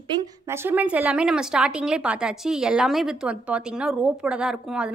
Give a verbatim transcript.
Measurements எல்லாமே நம்ம ஸ்டார்டிங்லேயே பார்த்தாச்சு. எல்லாமே வித் வந்து பார்த்தீங்கன்னா ரோப்போட தான் இருக்கும். அது